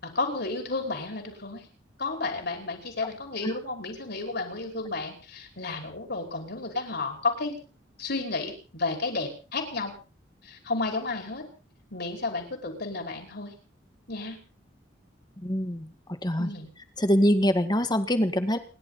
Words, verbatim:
À, có người yêu thương bạn là được rồi. Có bạn bạn bạn chia sẻ là có người yêu, đúng hông? Miễn sao người yêu của bạn vẫn yêu thương bạn là đủ rồi, còn những người khác họ có cái suy nghĩ về cái đẹp khác nhau, hông ai giống ai hết, miễn sao bạn cứ tự tin là bạn thôi, nha. Ừm, ôi trời ơi! Ừm. Sao tự nhiên nghe bạn nói xong cái mình cảm thấy